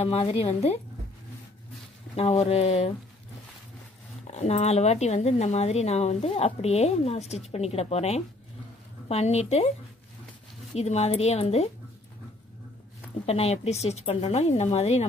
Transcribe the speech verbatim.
இந்த மாதிரி வந்து நான் ஒரு நாலு வாட்டி வந்து இந்த மாதிரி நான் வந்து அப்படியே நான் ஸ்டிச் பண்ணிக்கிட போகிறேன். பண்ணிவிட்டு இது மாதிரியே வந்து இப்போ நான் எப்படி ஸ்டிச் பண்ணுறேனோ இந்த மாதிரி